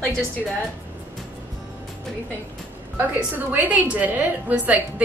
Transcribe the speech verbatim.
Like, just do that. What do you think? Okay, so the way they did it was like, they